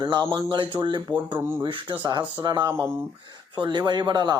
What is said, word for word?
நாமங்களை சொல்லி போற்றும் விஷ்ணு சஹஸ்ரநாமம் சொல்லி வழிபடலாம்.